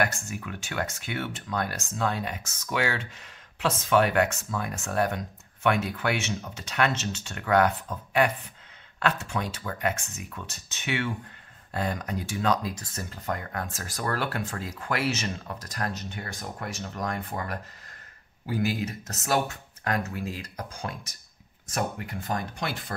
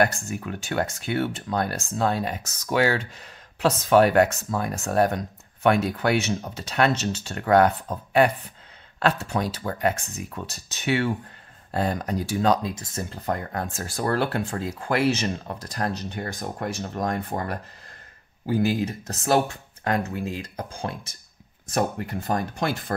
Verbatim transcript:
x is equal to two x cubed minus nine x squared plus five x minus eleven. Find the equation of the tangent to the graph of f at the point where x is equal to two. Um, and you do not need to simplify your answer. So we're looking for the equation of the tangent here. So equation of the line formula. We need the slope and we need a point. So we can find the point first.